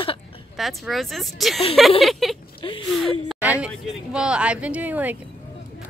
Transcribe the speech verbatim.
That's Rose's day. And, well, I've been doing like